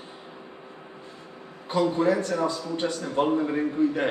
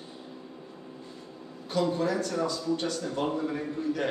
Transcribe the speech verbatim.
konkurencja na współczesnym wolnym rynku idei.